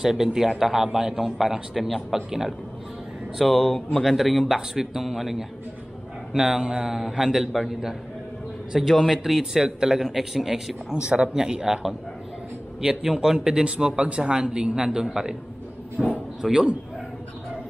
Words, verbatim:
seventy yata haba itong parang stem niya kapag kinalk. So maganda rin yung back sweep ng ano niya, ng uh, handlebar nila. Sa geometry itself talagang exing exing, ang sarap niya iahon. Yet yung confidence mo pag sa handling nandun pa rin. So yun.